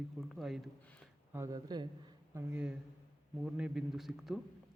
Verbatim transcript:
Equal to ಐದು. ಹಾಗಾದರೆ ನಮಗೆ ಮೂರನೇ ಬಿಂದು ಸಿಕ್ತು.